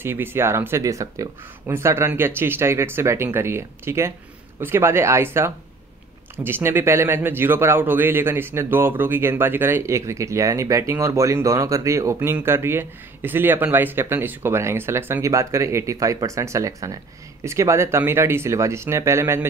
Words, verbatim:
CBC आराम से दे सकते हो। उनसठ रन की अच्छी स्ट्राइक रेट से बैटिंग करी है, ठीक है। उसके बाद है आयशा, जिसने भी पहले मैच में जीरो पर आउट हो गई, लेकिन इसने दो ओवरों की गेंदबाजी कराई, एक विकेट लिया, यानी बैटिंग और बॉलिंग दोनों कर रही है, ओपनिंग कर रही है, इसीलिए अपन वाइस कैप्टन इसी को बनाएंगे। सिलेक्शन की बात करें, पचासी परसेंट सिलेक्शन है। इसके बाद है तमीरा डी सिल्वा, जिसने पहले मैच में